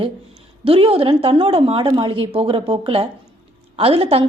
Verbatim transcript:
துரியோதனன் தன்னோட மாட மாளிகை போகிற போக்கில் அதில் தங்க